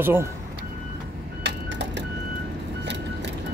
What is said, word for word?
So.